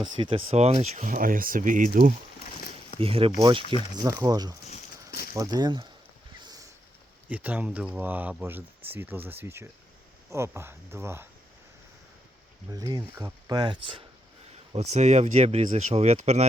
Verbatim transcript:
Світе сонечко, а я собі йду і грибочки знаходжу. Один і там два, боже, світло засвічує. Опа, два. Блін, капець. Оце я в дебрі зайшов. Я тепер навіть